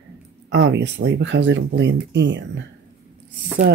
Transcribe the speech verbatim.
obviously, because it'll blend in. So